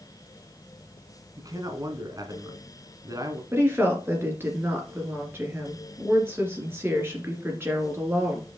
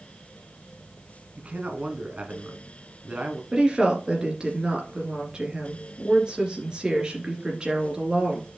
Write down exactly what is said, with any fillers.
You cannot wonder, Evanhood, that I will... But he felt that it did not belong to him. Words so sincere should be for Gerald alone.